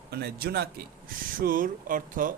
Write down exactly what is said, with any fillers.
মানে জোনাকি। সুর অর্থ